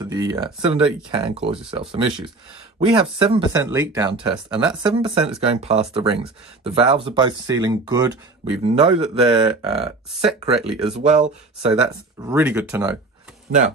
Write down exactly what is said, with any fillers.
the uh, cylinder, you can cause yourself some issues. We have seven percent leak down test, and that seven percent is going past the rings. The valves are both sealing good. We know that they're uh, set correctly as well, so that's really good to know. Now,